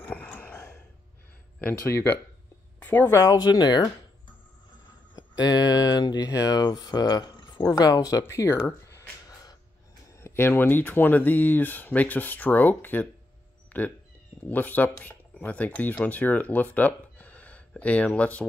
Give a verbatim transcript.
And so you've got four valves in there, and you have uh, four valves up here. And when each one of these makes a stroke, it it lifts up. I think these ones here lift up and lets the